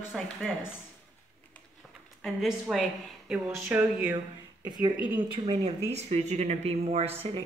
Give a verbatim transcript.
looks like this. And this way, it will show you if you're eating too many of these foods, you're going to be more acidic.